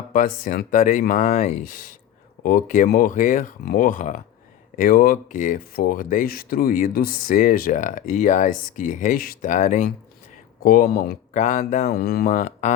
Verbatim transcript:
apacentarei mais. O que morrer, morra, e o que for destruído seja, e as que restarem, comam cada uma a